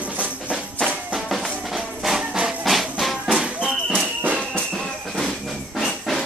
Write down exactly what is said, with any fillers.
(no speech)